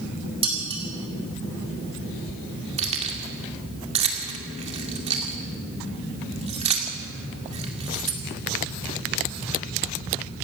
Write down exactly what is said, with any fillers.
(no speech)